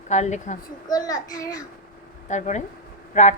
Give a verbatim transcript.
কার লেখা? তারপরে